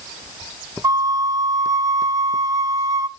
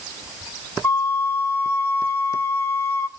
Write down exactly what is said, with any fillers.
(no speech)